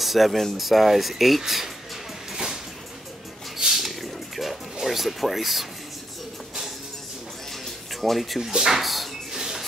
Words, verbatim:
seven size eight. Let's see what we got. Where's the price? twenty-two bucks.